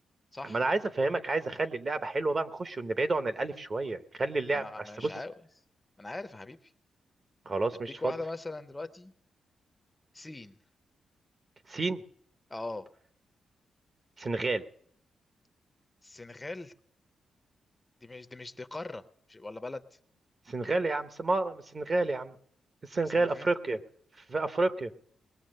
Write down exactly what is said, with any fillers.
ما صح. انا عايز افهمك، عايز اخلي اللعبه حلوه بقى، نخش ونبعده عن الالف شويه، خلي اللعب ما انا بس مش بص. عاوز. انا عارف يا حبيبي. خلاص مش اديك واحده اتفضل. مثلا دلوقتي. سين. سين. اه. سنغال. السنغال. دي مش دي مش دي قاره مش ولا بلد؟ سنغال يا عم، سمارة السنغال يا عم. السنغال السنغال. افريقيا. في افريقيا.